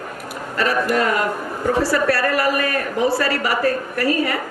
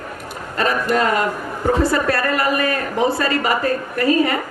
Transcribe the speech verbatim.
professor Pyarelal ने बहुत सारी बातें कही हैं,